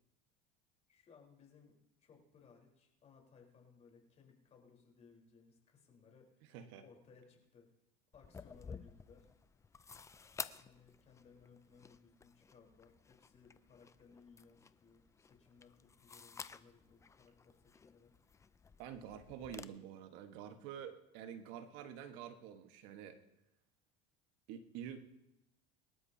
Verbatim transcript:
Şu an bizim Chopper hariç ana tayfanın böyle kemik kadrosu diyebileceğimiz kısımları ortaya çıktı. Aksiyona da girdiler. Yani kendilerini öğretmeni düzgün çıkardılar. Hepsi karakterini iyi yansıtıyor. Seçimler çok güzel olmuş. Karakter seçimleri. Ben Garp'a bayıldım bu arada. Garp'ı yani Garp harbiden Garp olmuş. Yani ir,